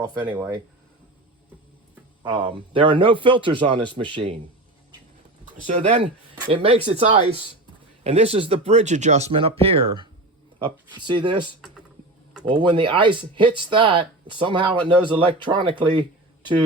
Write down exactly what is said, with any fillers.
off anyway. Um, there are no filters on this machine. So then it makes its ice, and this is the bridge adjustment up here. Up, see this? Well, when the ice hits that, somehow it knows electronically